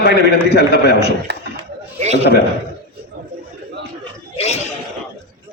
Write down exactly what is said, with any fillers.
વિનંતી છે. અલ્તાભાઈ આવશો. અલ્તાભાઈ